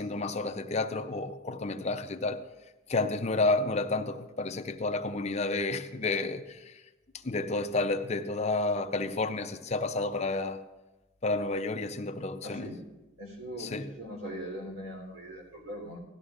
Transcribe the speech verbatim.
haciendo más obras de teatro o cortometrajes y tal, que antes no era, no era tanto. Parece que toda la comunidad de, de, de, toda, esta, de toda California se, se ha pasado para, para Nueva York y haciendo producciones. ¿Ah, sí? Eso, sí. Eso no sabía, yo no tenía ni idea, pero claro, bueno.